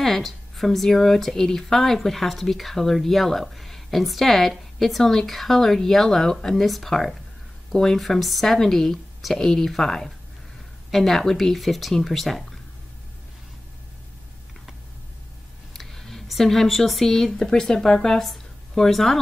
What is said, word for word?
percent from zero to eighty-five would have to be colored yellow. Instead, it's only colored yellow on this part, going from seventy to eighty-five, and that would be fifteen percent. Sometimes you'll see the percent bar graphs horizontal